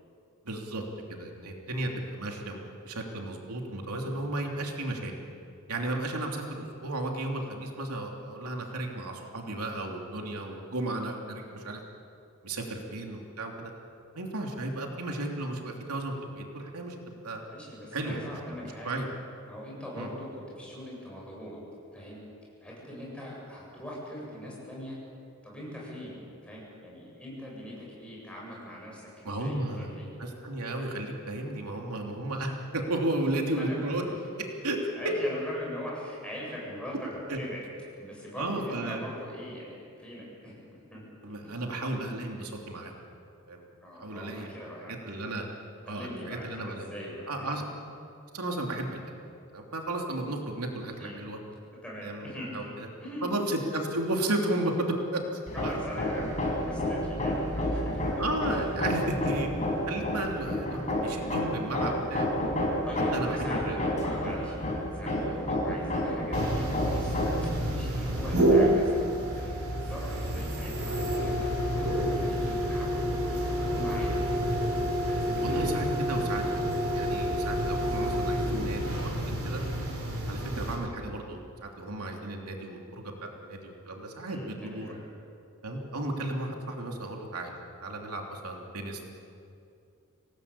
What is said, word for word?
بالضبط كده، إن الدنيا تبقى ماشية بشكل مضبوط ومتوازن وما يبقاش في مشاكل، يعني ما ابقاش أنا مسافر أسبوع وآجي يوم الخميس مثلًا أقول لها أنا خارج مع صحابي بقى والدنيا، والجمعة أنا خارج مش عارف مسافر فين وبتاع وكده، ما ينفعش هيبقى في مشاكل ومش هيبقى في توازن في البيت والحياة مش هتبقى ماشي، بس حلوة، عايز مش هتبقى أفهمك حاجة، طبيعية. ما هو أنت إمم. برضه كنت في الشغل أنت مضغوط فاهم، فحتّة إن أنت هتروح ترضي ناس تانية، طَب أنت فين فاهم، يعني أنت دنيتك إيه، تعاملك مع نَفْسك ما إزاي، هم بتعمل إيه؟ ناس تانية أوي خلّيك فاهمني، ما هم ما هم هو وولادي ما أنا ومراتي. ماشي أنا فاهم إن هو عيلتك ومراتك وكده، بس آه، برضه ف أنت برضه إيه يعني فينك؟ م أنا باحاول بقى ألاقي انبساطي معاهم، فاهم، آه، باحاول ألاقي واضح كده بقى، الحاجات اللي أنا آه، كلّمني بقى الحاجات اللي أنا احكِ لي بالاقيها إزاي قُل لي. آه، أصل أصل أنا مثلًا باحب الأكل وبتاع، فخلاص لمّا بنخرج ناكل أكلة إمم، حلوة تمام. فاهم، أو كده، فبابسط نفسي وبابسطهم برضه في نفس آه، الوقت. سلام! ما تسلمش جامد آه. آه، خلّيك بقى ما ما تودّيش الدور للملعب بتاعي، قُل طيب أنا باحب ساعات اللي هو معلش يعني ساعات اللي هُم بيبقوا عايزين حاجات بس ما تسألش اللي هو أنت مثلًا بتتصرّف إزاي ساعتها مع الناس دي، والّا بتيجي تتعامل وهُم عادي لازم والله ساعات يبقوا كده وساعات كده، يعني ساعات لو هُم مثلًا عايزين نادي أو عايزين كده، على فكرة باعمل حاجة برضه ساعات لو هُم عايزين النادي والخروجة بتاعة النادي والكلام ده، ساعات بنروح اهم. فاهم، أو مكلم واحد صاحبي مثلًا أقول له تعالَ، تعالَ نلعب مثلًا تنس.